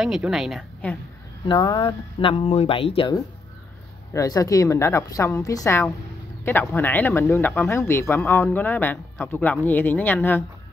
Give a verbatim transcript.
ngay chỗ này nè ha, nó năm mươi bảy chữ. Rồi sau khi mình đã đọc xong phía sau, cái đọc hồi nãy là mình đương đọc âm Hán Việt và âm on của nó các bạn, học thuộc lòng như vậy thì nó nhanh hơn.